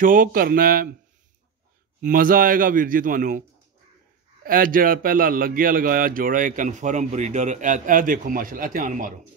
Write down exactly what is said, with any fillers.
शौक करना है, मज़ा आएगा वीर जी तुहानू। ए जिहड़ा पहला लग्या लगाया जोड़ा है कन्फर्म ब्रीडर, ए देखो माशाल्लाह, ध्यान मारो।